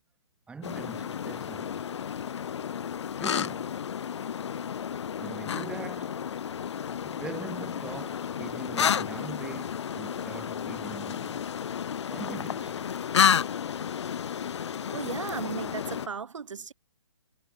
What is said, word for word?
Unfinished business. And we do that, business stops feeling like an race and starts feeling like a race. Oh, yeah, I mean, like that's a powerful distinction.